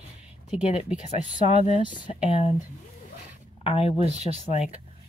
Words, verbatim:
to get it because I saw this and I was just like,